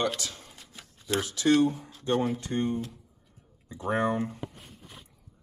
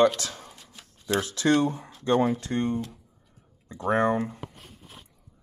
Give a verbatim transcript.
But there's two going to the ground.